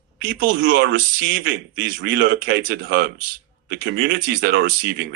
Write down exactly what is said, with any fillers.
People who are receiving these relocated homes, the communities that are receiving them,